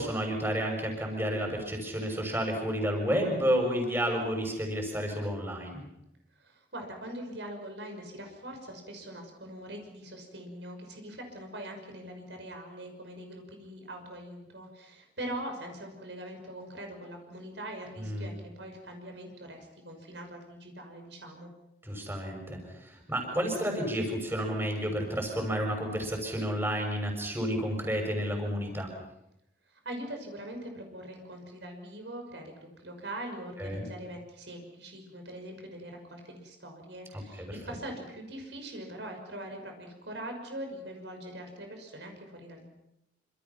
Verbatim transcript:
possono aiutare anche a cambiare la percezione sociale fuori dal web o il dialogo rischia di restare solo online? Guarda, quando il dialogo online si rafforza, spesso nascono reti di sostegno che si riflettono poi anche nella vita reale, come dei gruppi di autoaiuto. Però senza un collegamento concreto con la comunità, il rischio è Mm. che poi il cambiamento resti confinato al digitale, diciamo. Giustamente. Ma quali strategie funzionano meglio per trasformare una conversazione online in azioni concrete nella comunità? Aiuta sicuramente a proporre incontri dal vivo, creare gruppi locali o Okay, organizzare eventi semplici, come per esempio delle raccolte di storie. okay, Il perfetto. passaggio più difficile però è trovare proprio il coraggio di coinvolgere altre persone anche fuori dal